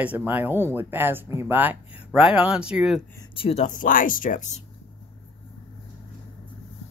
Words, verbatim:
in my home would pass me by, right on through to the fly strips.